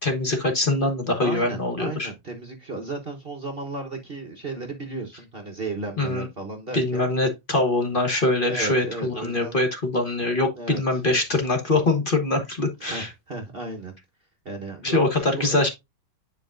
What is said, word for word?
Temizlik açısından da daha güvenli Aynen, oluyordur. aynen. Temizlik şu zaten son zamanlardaki şeyleri biliyorsun. Hani zehirlenmeler Hmm, falan derken. bilmem ne tavuğundan şöyle şu Evet, et evet, kullanılıyor, bu onlar et kullanılıyor. Yok bilmem evet. beş tırnaklı, on tırnaklı. Heh, heh, aynen. Yani Bir şey o bu kadar güzel burada